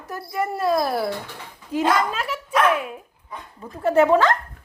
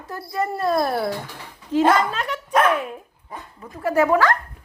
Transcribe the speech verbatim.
তোর জন্য কি রান্না করছে? ভুতুকে দেবো না?